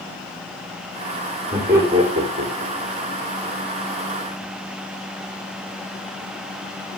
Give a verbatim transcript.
(no speech)